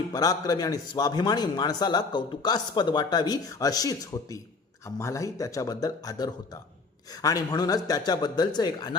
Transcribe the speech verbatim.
पराक्रमी आणि स्वाभिमानी माणसाला कौतुकास्पद वाटावी अशीच होती. आम्हालाही त्याच्याबद्दल आदर होता आणि म्हणूनच त्याच्याबद्दलचं एक